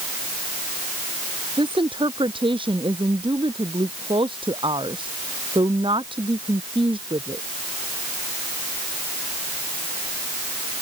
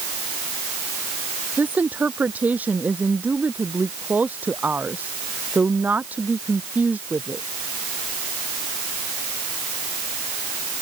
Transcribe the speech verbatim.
This interpretation is indubitably close to ours, though not to be confused with it.